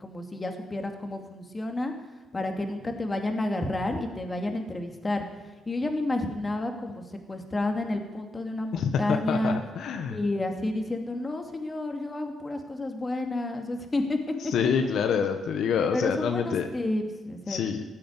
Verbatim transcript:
como si ya supieras cómo funciona, para que nunca te vayan a agarrar y te vayan a entrevistar. Y yo ya me imaginaba como secuestrada en el punto de una montaña y así diciendo, no señor, yo hago puras cosas buenas, así. Sí, claro, te digo, o Pero sea, son realmente, buenos tips, en serio. sí.